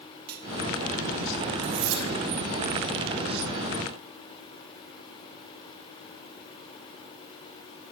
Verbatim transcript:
(no speech)